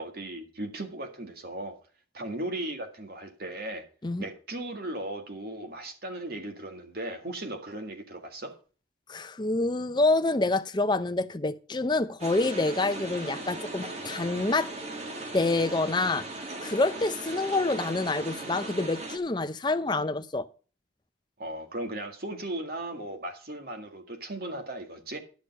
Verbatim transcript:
어디 유튜브 같은 데서 닭 요리 같은 거 할 때 음. 맥주를 넣어도 맛있다는 얘기를 들었는데 혹시 너 그런 얘기 들어봤어? 그거는 내가 들어봤는데 그 맥주는 거의 내가 알기로는 약간 조금 단맛 내거나 그럴 때 쓰는 걸로 나는 알고 있어. 난 근데 맥주는 아직 사용을 안 해봤어. 어, 그럼 그냥 소주나 뭐 맛술만으로도 충분하다 이거지?